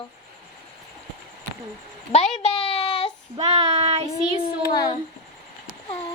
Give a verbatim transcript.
Bye, Bes! Bye! See you soon!